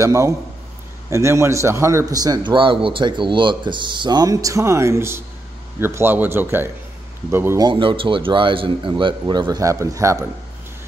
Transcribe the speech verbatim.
demo. And then when it's one hundred percent dry, we'll take a look, because sometimes your plywood's okay, but we won't know till it dries and, and let whatever happens happen.